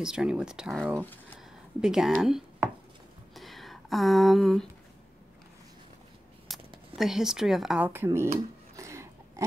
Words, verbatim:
his journey with tarot began. Um, the history of alchemy.